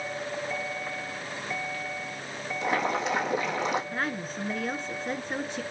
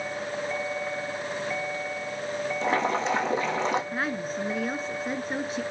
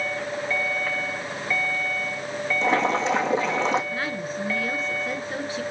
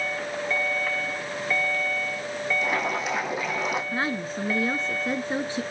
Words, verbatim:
I know somebody else that said so too.